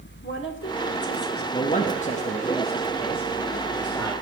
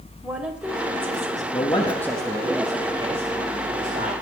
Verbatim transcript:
One of the princesses. Well, one of the princesses.